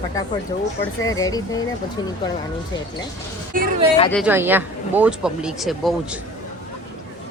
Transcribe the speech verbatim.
ફટાફટ જવું પડશે, રેડી થઈને પછી નીકળવાનું છે. એટલે આજે જો અહીંયા બહુ જ પબ્લિક છે, બહુ જ.